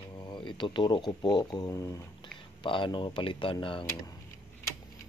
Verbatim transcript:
So, ituturo ko po kung paano palitan ng